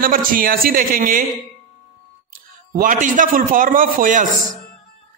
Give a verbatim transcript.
Number छियासी देखेंगे, what is the full form of फोयस।